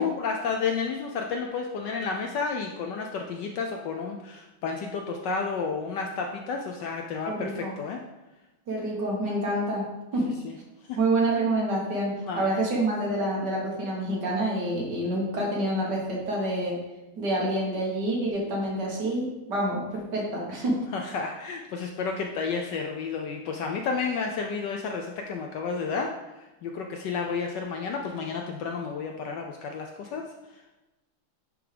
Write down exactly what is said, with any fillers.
hasta en el mismo sartén lo puedes poner en la mesa y con unas tortillitas o con un pancito tostado o unas tapitas, o sea, te va perfecto, ¿eh? Qué rico, me encanta. Sí, sí. Muy buena recomendación. Ah. La verdad es que soy madre de la, de la cocina mexicana y, y nunca he tenido una receta de, de alguien de allí directamente así. Vamos, perfecta. Pues espero que te haya servido y pues a mí también me ha servido esa receta que me acabas de dar. Yo creo que sí la voy a hacer mañana, pues mañana temprano me voy a parar a buscar las cosas